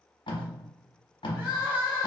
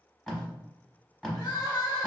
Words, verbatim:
(no speech)